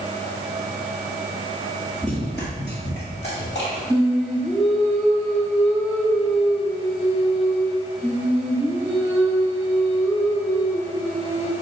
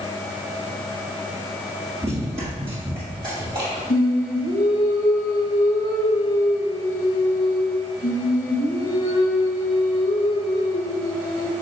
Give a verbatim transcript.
(no speech)